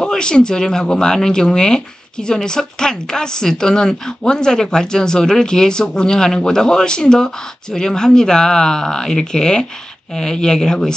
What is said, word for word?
훨씬 저렴하고 많은 경우에 기존의 석탄, 가스 또는 원자력 발전소를 계속 운영하는 것보다 훨씬 더 저렴합니다. 이렇게 에, 이야기를 하고 있습니다.